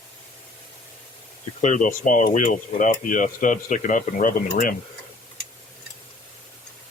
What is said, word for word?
to clear those smaller wheels without the uh, stud sticking up and rubbing the rim.